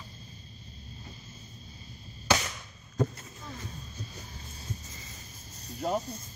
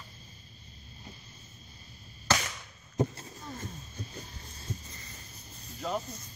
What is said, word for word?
Johnson?